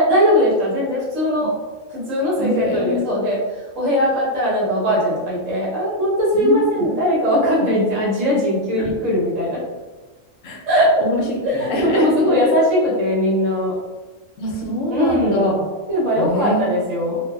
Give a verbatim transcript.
大学でしたら全然普通の普通の水洗トイレそうで、お部屋上がったらなんかおばあちゃんとかいて「あ本当すいません誰かわかんないんですよアジア人急に来る」みたいな面白いでもすごい優しくてみんな。あそうなんだ、うん、やっぱ良かったですよ。